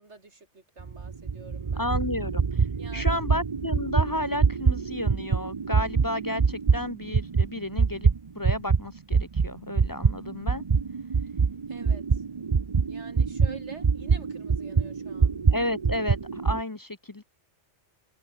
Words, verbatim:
da düşüklükten bahsediyorum ben. Anlıyorum. Şu Yani an baktığımda hala kırmızı yanıyor. Galiba gerçekten bir birinin gelip buraya bakması gerekiyor. Öyle anladım ben. evet. Yani şöyle, yine mi kırmızı yanıyor şu an? Evet, evet, aynı şekilde.